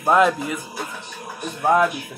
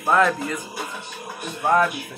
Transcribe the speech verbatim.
vibey. It's, it's, it's vibey for